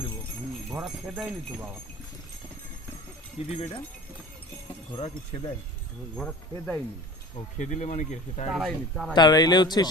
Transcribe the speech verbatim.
ঘোড়া ছেদায়নি তো বাবা। কি দিবে এটা? ঘোড়া কি ছেদায়? ঘোড়া ছেদায়নি। ও খেয়ে দিলে মানে কি? তাড়াইনি, তাড়াইলে হচ্ছে